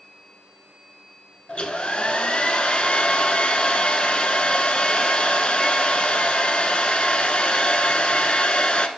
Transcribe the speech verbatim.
(no speech)